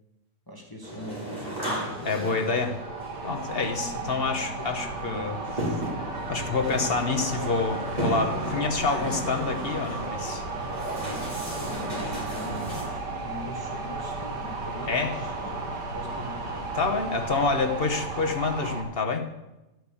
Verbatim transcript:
Acho que isso não... É boa ideia. Pronto, é isso. Então acho, acho que acho que vou pensar nisso e vou, vou lá. Conheces já algum stand aqui ou não? Isso. É? Tá bem. Então olha, depois, depois mandas-me, tá bem?